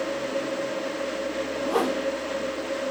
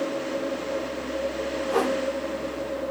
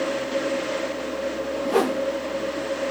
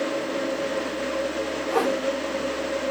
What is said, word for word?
(no speech)